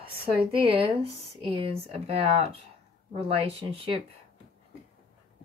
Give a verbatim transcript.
So this is about relationship